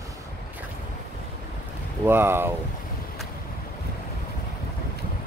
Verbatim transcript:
Wow.